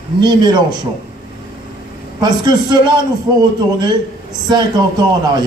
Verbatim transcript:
ni Mélenchon. Parce que ceux-là nous font retourner cinquante ans en arrière.